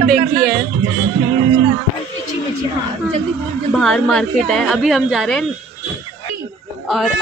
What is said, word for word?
देखिए बाहर मार्केट है, अभी हम जा रहे हैं और